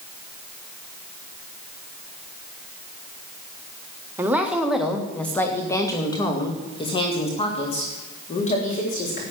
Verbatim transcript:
And laughing a little, in a slightly bantering tone, his hands in his pockets, Rouletabille fixed his